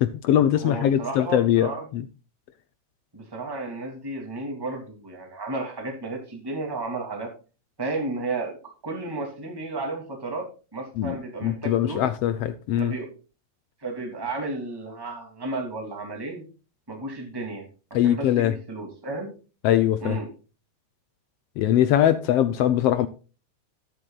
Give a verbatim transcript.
كل ما تسمع هو حاجة تستمتع بصراحة بيها. بصراحة بصراحة يعني الناس دي يا زميلي برضه يعني عملوا حاجات ما جاتش الدنيا، وعملوا حاجات، فاهم؟ هي كل الممثلين بيجوا عليهم فترات مثلا بيبقى محتاج بتبقى مش فلوس، أحسن حاجة. مم. فبيبقى, فبيبقى عامل ع- عمل ولا عملين ما جوش الدنيا أي عشان بس يجيب كلام. فلوس، فاهم؟ أيوة فاهم. امم يعني ساعات ساعات ساعات بصراحة